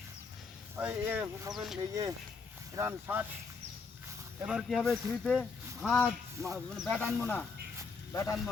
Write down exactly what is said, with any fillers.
এবার কি হবে থ্রিতে ভাত ব্যাট আনবো না ব্যাট আনবো